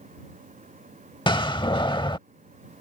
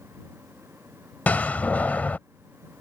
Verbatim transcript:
(no speech)